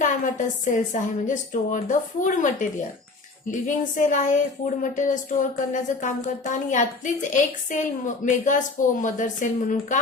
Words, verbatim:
डायमॅटस cells आहे म्हणजे store the food material. Living sale आहे, फूड मटेरियल स्टोअर करण्याचं काम करतात आणि यातलीच एक सेल मेगास्पोर मदर सेल म्हणून काम